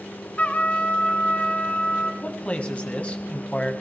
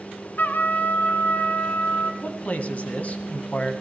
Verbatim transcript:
"What place is this?" inquired